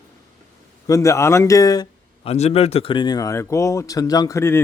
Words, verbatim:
그런데 안 한 게 안전벨트 클리닝 안 했고 천장 클리닝